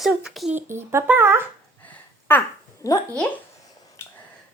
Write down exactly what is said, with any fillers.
Subki i pa pa! A, no i